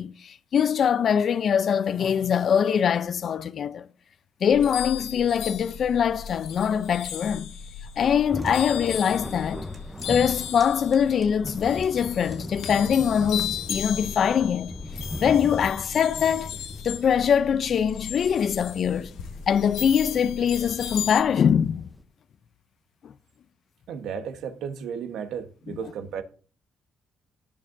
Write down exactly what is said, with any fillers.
You stop measuring yourself against the early risers altogether. Their mornings feel like a different lifestyle, not a better one. And I have realized that the responsibility looks very different depending on who's, you know, defining it. When you accept that, the pressure to change really disappears and the peace replaces the comparison. And that acceptance really matters because comparison